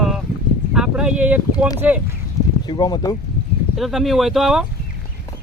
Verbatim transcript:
આપણા એ એક કોમ છે. શું કામ હતું? એટલે તમે હોય તો આવો.